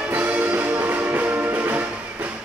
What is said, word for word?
(no speech)